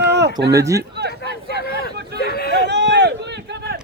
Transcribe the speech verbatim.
Pour Mehdi.